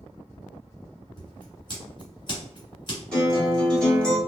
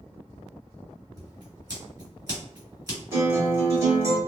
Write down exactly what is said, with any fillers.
(no speech)